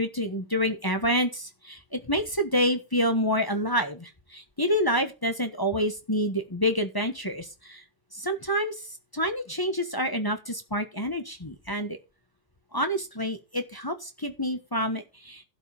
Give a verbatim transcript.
to- during errands, it makes a day feel more alive. Daily life doesn't always need big adventures. Sometimes tiny changes are enough to spark energy, and honestly, it helps keep me from